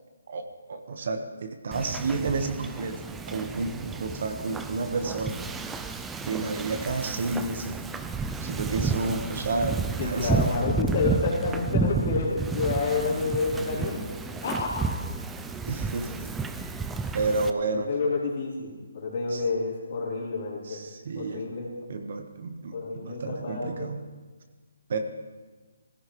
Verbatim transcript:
O, o sea, estaba siete veces por él, en, en- o sea, con una persona, y la veía cada seis meses. Entonces, o sea, Sí, claro, a veces te dio exactamente lo que ya era necesario, pero bueno, es lo que es difícil, porque te digo que es horrible, marica, sí, horrible, es ba- horrible esa bastante complicado. parte. Pe-